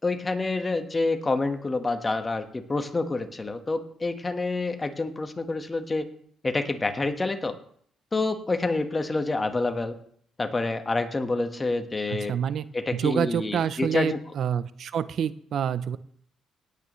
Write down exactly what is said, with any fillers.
ঐখানের যে কমেন্ট গুলো বা যারা আরকি প্রশ্ন করেছিল, তো এইখানে একজন প্রশ্ন করেছিল যে, "এটা কি ব্যাটারি চালিত?" তো ঐখানে রিপ্লাই ছিল যে, "available" তারপরে আরেকজন বলেছে যে, আচ্ছা, মানে "এটা কি যোগাযোগটা আসলে রিচার্জেবল?" আ সঠিক বা যোগা